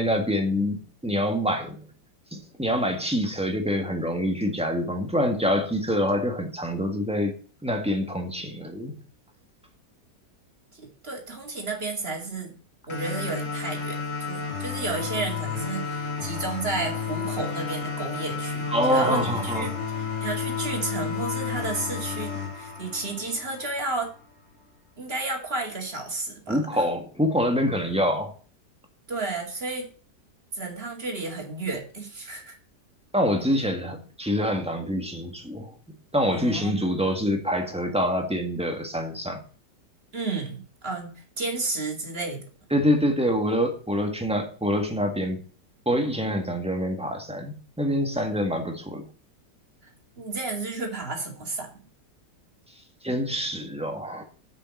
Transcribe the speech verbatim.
那边你要买你要买汽车就可以很容易去其他地方，不然假如机车的话就很长都是在那边通勤而已。对，通勤那边实在是我觉得有点太远，就就是有一些人可能是集中在湖口那边的工业区，然后你去你要去巨城或是它的市区，你骑机车就要应该要快一个小时吧。湖口湖口那边可能要。对，所以整趟距离很远。但我之前其实很常去新竹，但我去新竹都是开车到那边的山上。嗯，呃，尖石之类的。对对对对，我都我都去那我都去那边，我以前很常去那边爬山，那边山真的蛮不错的。你之前是去爬什么山？尖石哦。